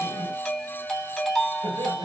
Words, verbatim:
(no speech)